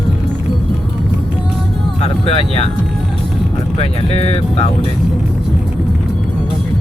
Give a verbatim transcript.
Ada banyak, ada banyak lepau nih.